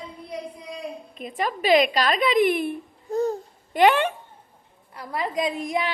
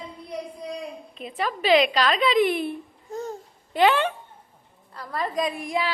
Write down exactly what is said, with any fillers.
কে চাপবে? কার গাড়ি? এ আমার গাড়ি।